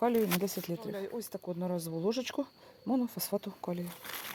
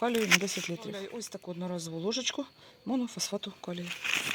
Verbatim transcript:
калію на десять літрів. Ось таку одноразову ложечку монофосфату калію.